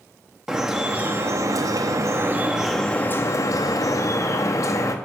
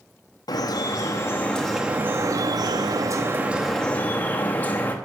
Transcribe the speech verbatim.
(no speech)